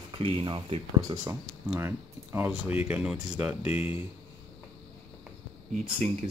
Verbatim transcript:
clean off the processor. All right. Also, you can notice that the heatsink is